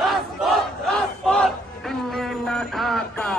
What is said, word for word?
Transport, transport. Dilli na Dhaka.